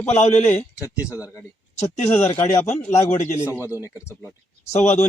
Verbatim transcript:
लावलेले छत्तीस हजार काडी छत्तीस हजार काडी आपण लागवड केली. सव्वा दोन एकरचा प्लॉट सव्वा दोन